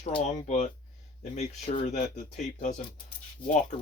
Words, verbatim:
strong, but it makes sure that the tape doesn't walk